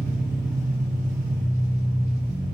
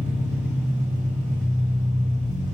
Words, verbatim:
(no speech)